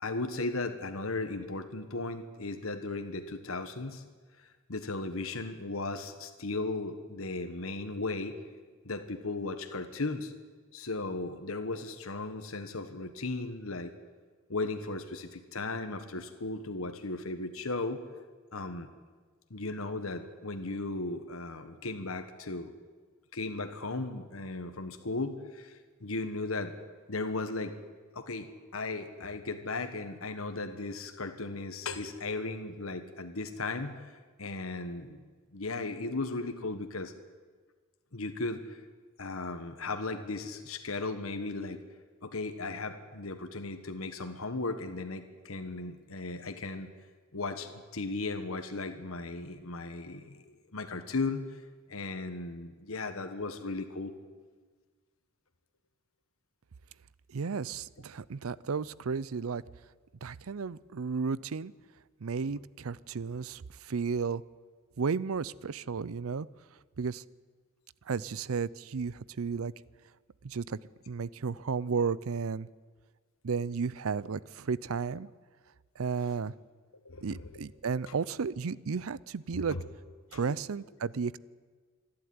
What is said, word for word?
I would say that another important point is that during the two thousands, the television was still the main way that people watch cartoons. So there was a strong sense of routine, like waiting for a specific time after school to watch your favorite show. Um, you know that when you um, came back to came back home uh, from school, you knew that there was like, okay, i i get back and I know that this cartoon is is airing like at this time. And yeah, it was really cool because you could um, have like this schedule, maybe like, okay, I have the opportunity to make some homework and then i can uh, I can watch TV and watch like my my my cartoon. And yeah, that was really cool. Yes, that, that, that was crazy. Like that kind of routine made cartoons feel way more special, you know? Because as you said, you had to like just like make your homework and then you had like free time. Uh, y- y- and also you you had to be like present at the